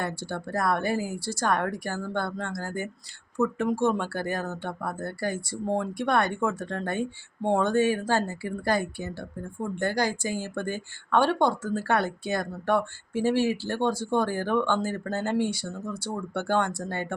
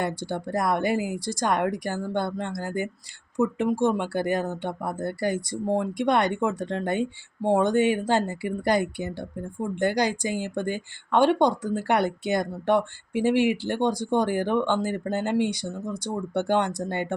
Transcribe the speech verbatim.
വിചാരിച്ചിട്ടോ. അപ്പോൾ രാവിലെ എണീച്ച് ചായ കുടിക്കാമെന്ന് പറഞ്ഞു അങ്ങനെ അതേ പുട്ടും കുറുമക്കറിയായിരുന്നു കേട്ടോ. അപ്പോൾ അത് കഴിച്ചു. മോനിക്ക് വാരി കൊടുത്തിട്ടുണ്ടായി. മോള് ദേ ഇരുന്ന് തന്നൊക്കെ ഇരുന്ന് കഴിക്കാൻ കേട്ടോ. പിന്നെ ഫുഡ് കഴിച്ച് കഴിഞ്ഞപ്പോൾ ദേ അവർ പുറത്തുനിന്ന് കളിക്കുകയായിരുന്നു കേട്ടോ. പിന്നെ വീട്ടിൽ കുറച്ച് കൊറിയർ വന്നിരിപ്പണ തന്നെ മീഷോന്ന് കുറച്ച് ഉടുപ്പൊക്കെ വാങ്ങിച്ചിട്ടുണ്ടായിട്ടോ.